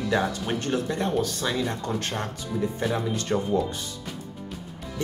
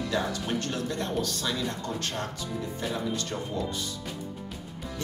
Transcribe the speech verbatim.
that when Julius Berger was signing that contract with the Federal Ministry of Works,